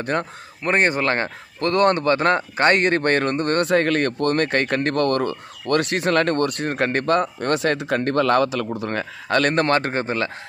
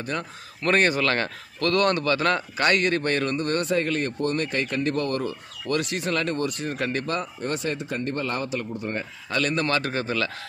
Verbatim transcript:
பார்த்தீங்கன்னா முருங்கை சொல்லாங்க. பொதுவாக வந்து பார்த்தீங்கன்னா காய்கறி பயிர் வந்து விவசாயிகளுக்கு எப்போதுமே கை கண்டிப்பாக ஒரு ஒரு சீசன் இல்லாட்டி ஒரு சீசன் கண்டிப்பாக விவசாயத்துக்கு கண்டிப்பாக லாபத்தில் கொடுத்துருங்க. அதில் எந்த மாற்று கருத்தும் இல்லை.